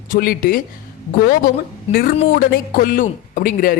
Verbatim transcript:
சொல்லிட்டு கோபம் நிர்மூடனை கொல்லும் அப்படிங்கிறாரு.